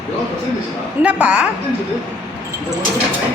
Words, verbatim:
என்னப்பா